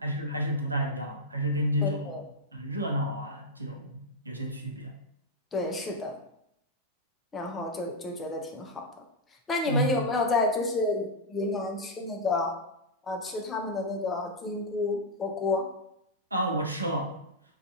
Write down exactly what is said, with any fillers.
还是还是不太一样，还是跟这种对对嗯热闹啊这种有些区别。对，是的，然后就就觉得挺好的。那你们有没嗯。有在就是云南吃那个呃吃他们的那个菌菇火锅？啊，我吃了，